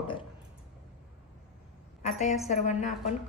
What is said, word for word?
आता या सर्वांना आपण